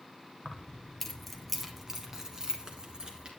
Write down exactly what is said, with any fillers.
(no speech)